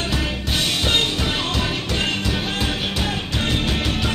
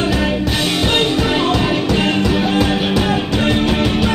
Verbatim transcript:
(no speech)